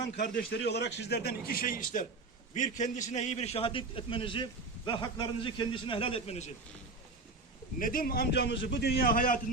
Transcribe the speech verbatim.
Kardeşleri olarak sizlerden iki şey ister. Bir, kendisine iyi bir şehadet etmenizi ve haklarınızı kendisine helal etmenizi. Nedim amcamızı bu dünya hayatında